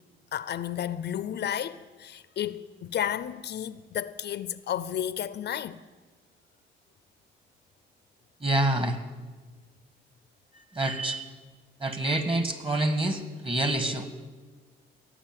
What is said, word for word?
I I mean, that blue light, it can keep the kids awake at night. Yeah, that that late night scrolling is real issue.